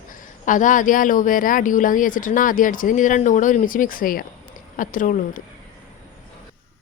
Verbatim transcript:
അത് ആദ്യം അലോവേര അടിയൂലാന്ന് വിചാരിച്ചിട്ടാണ് ആദ്യം അടിച്ചത്. ഇനി ഇത് രണ്ടും കൂടെ ഒരുമിച്ച് മിക്സ് ചെയ്യാം. അത്രേ ഉള്ളൂ ഇത്.